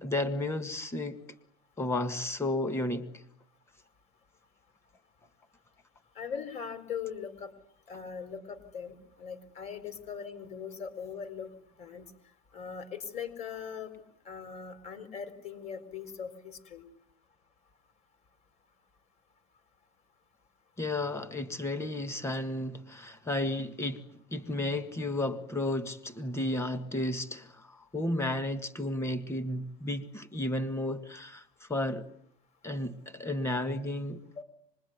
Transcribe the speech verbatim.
Their music was so unique. I will have to look up uh, look up them. Like I discovering those uh, overlooked bands. Uh, it's like um, uh, unearthing a piece of history. Yeah, it's really is, and uh, it it make you approach the artist who managed to make it big even more for and navigating